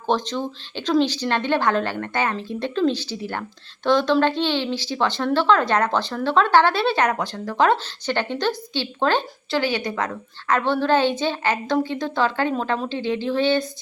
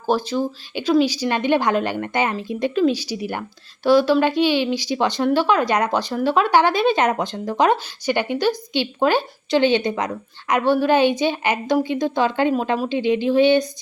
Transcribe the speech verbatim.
কচু একটু মিষ্টি না দিলে ভালো লাগে না, তাই আমি কিন্তু একটু মিষ্টি দিলাম। তো তোমরা কি মিষ্টি পছন্দ করো? যারা পছন্দ করো তারা দেবে, যারা পছন্দ করো সেটা কিন্তু স্কিপ করে চলে যেতে পারো। আর বন্ধুরা এই যে একদম কিন্তু তরকারি মোটামুটি রেডি হয়ে এসছে।